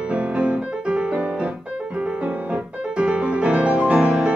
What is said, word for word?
(no speech)